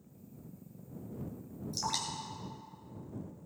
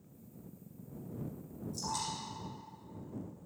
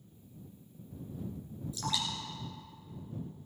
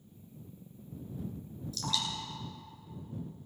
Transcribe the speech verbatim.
(no speech)